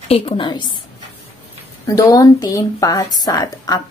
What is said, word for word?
एकोणावीस, दोन तीन पाच सात अकरा